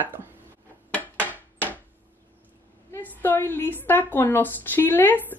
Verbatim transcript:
Estoy lista con los chiles